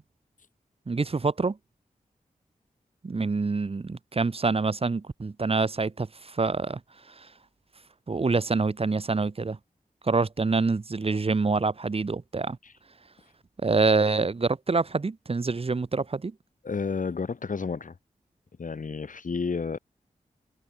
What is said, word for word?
جيت في فترة من كام سنة مثلا، كنت أنا ساعتها في في أولى ثانوي تانية ثانوي كده. قررت إن أنا أنزل الجيم وألعب حديد وبتاع. أه جربت تلعب حديد، تنزل الجيم وتلعب حديد؟ آه، جربت كذا مرة. يعني في